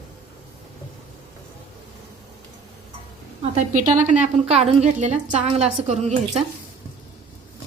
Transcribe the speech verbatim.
आता पिठाला का नाही आपण काढून घेतलेला चांगला असं करून घ्यायचा.